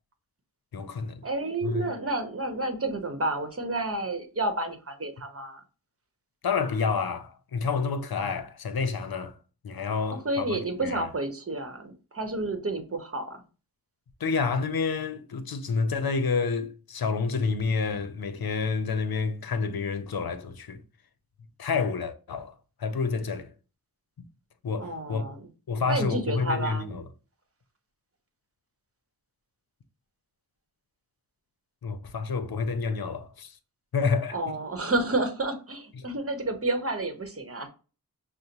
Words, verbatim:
有可能。哎，因为那那那那这个怎么办？我现在要把你还给他吗？当然不要啊！你看我这么可爱，闪电侠呢，你还要哦，所以把我你你不想回去啊？他是不是对你不好啊？对呀，那边就只只能站在一个小笼子里面，每天在那边看着别人走来走去，太无聊了，还不如在这里。我我哦，我发誓，那你拒绝我不会在那个地他吧。方的。我发誓，我不会再尿尿了。哦，那那这个憋坏了也不行啊。